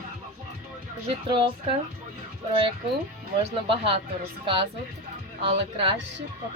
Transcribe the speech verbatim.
Вітровка, про яку можна багато розказувати, але краще